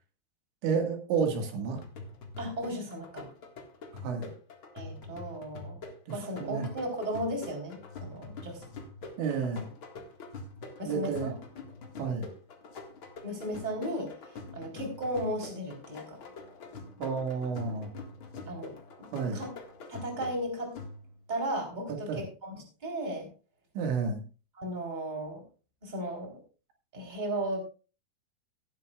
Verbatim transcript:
え、王女様。あ、王女様か。はい。えっと、まあ、その王国の子供ですよね。その女性。ええ。娘さん。はい。娘さんにあの結婚を申し出るっていうか。ああ。あの、はい、か戦いに勝ったら僕と結婚して、ええ。あのその平和を